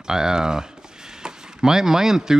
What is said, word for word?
I, uh, my, my enthusiasm